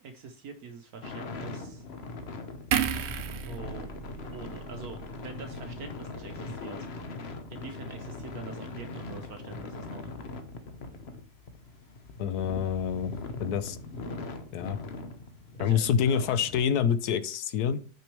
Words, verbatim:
existiert dieses Verständnis so ohne. Also wenn das Verständnis nicht existiert, inwiefern existiert dann das Objekt unseres Verständnisses noch? Äh, wenn das, ja. Dann musst du Dinge verstehen, damit sie existieren.